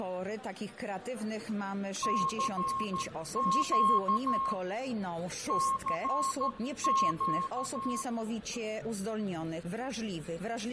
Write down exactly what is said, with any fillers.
pory takich kreatywnych mamy sześćdziesiąt pięć osób. Dzisiaj wyłonimy kolejną szóstkę osób nieprzeciętnych, osób niesamowicie uzdolnionych, wrażliwych, wrażliwych.